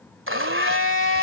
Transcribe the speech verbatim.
(no speech)